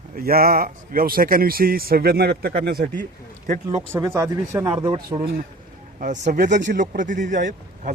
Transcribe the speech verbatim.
या व्यावसायिकांविषयी संवेदना व्यक्त करण्यासाठी थेट लोकसभेचं अधिवेशन अर्धवट सोडून संवेदनशील लोकप्रतिनिधी आहेत.